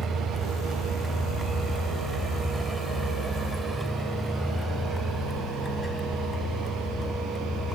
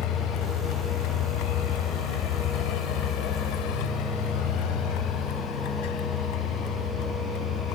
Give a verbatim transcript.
(no speech)